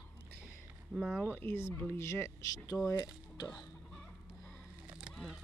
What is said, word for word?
malo izbliže što je to.